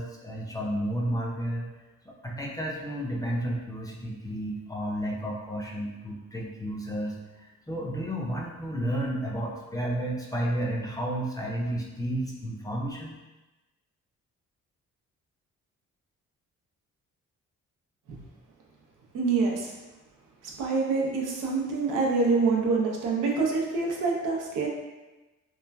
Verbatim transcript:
install more malware. So attackers, you know, depends on curiosity, greed, or lack of caution to trick users. So do you want to learn about spyware, spyware and how it silently steals information? Yes, spyware is something I really want to understand because it feels like the scary